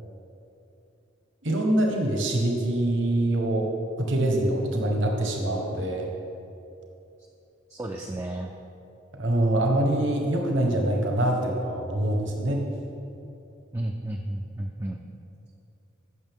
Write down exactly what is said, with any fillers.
いろんな意味で刺激を受けれずに大人になってしまうので、そうですね。あの、あまり良くないんじゃないかなっていうのは思うんですよね。うんうんうんうんうん。